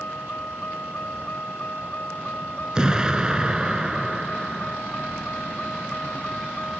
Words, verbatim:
(no speech)